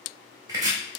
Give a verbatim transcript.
(no speech)